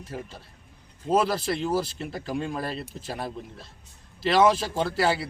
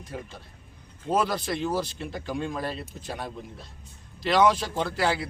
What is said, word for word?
ಅಂತ ಹೇಳ್ತಾರೆ. ಹೋದ ವರ್ಷ ಈ ವರ್ಷಕ್ಕಿಂತ ಕಮ್ಮಿ ಮಳೆ ಆಗಿತ್ತು, ಚೆನ್ನಾಗಿ ಬಂದಿದೆ. ತೇವಾಂಶ ಕೊರತೆ ಆಗಿತ್ತು.